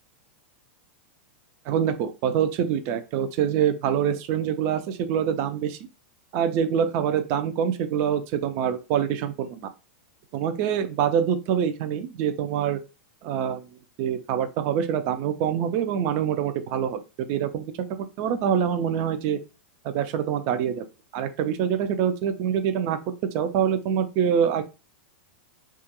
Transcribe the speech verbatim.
এখন দেখো কথা হচ্ছে দুইটা, একটা হচ্ছে যে ভালো রেস্টুরেন্ট যেগুলো আছে সেগুলোতে দাম বেশি, আর যেগুলো খাবারের দাম কম সেগুলো হচ্ছে তোমার কোয়ালিটি সম্পন্ন না। তোমাকে বাজার ধরতে হবে এইখানেই যে তোমার আহ, যে খাবারটা হবে সেটা দামেও কম হবে এবং মানেও মোটামুটি ভালো হবে। যদি এরকম কিছু একটা করতে পারো তাহলে আমার মনে হয় যে আহ, ব্যবসাটা তোমার দাঁড়িয়ে যাবে। আর একটা বিষয় যেটা সেটা হচ্ছে যে তুমি যদি এটা না করতে চাও তাহলে তোমার